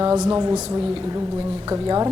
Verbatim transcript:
Знову у своїй улюбленій кав'ярні.